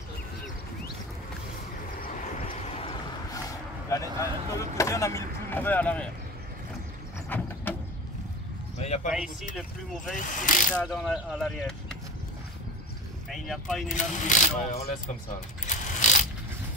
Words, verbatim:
De l'autre côté, on a mis le plus mauvais à l'arrière. Mais y a pas ici, de... le plus mauvais, c'est déjà dans la, à l'arrière. Mais il n'y a pas une énorme différence. Ouais, on laisse comme ça. Là.